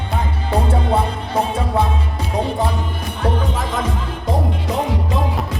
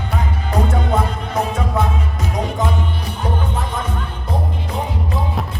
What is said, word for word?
ตรงจังหวะตรงจังหวะตรงก่อนตรงจังหวะก่อนตรงตรงตรง